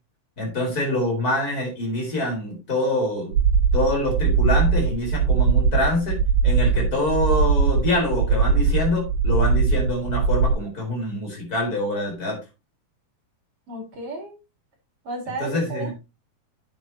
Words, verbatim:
Entonces los manes inician todo, todos los tripulantes inician como en un trance en el que todo diálogo que van diciendo lo van diciendo en una forma como que es un musical de obra de teatro. Ok. O sea, Entonces, eh,